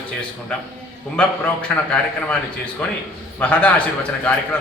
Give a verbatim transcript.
చేసుకుంటాం. కుంభ ప్రోక్షణ కార్యక్రమాన్ని చేసుకొని మహదాశీర్వచన కార్యక్రమం